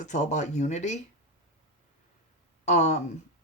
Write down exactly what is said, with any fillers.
It's all about unity. Um,